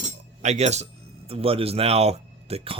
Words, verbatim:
I guess what is now the